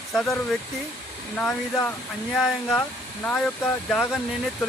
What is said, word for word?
సదరు వ్యక్తి నా మీద అన్యాయంగా నా యొక్క జాగాను నేనే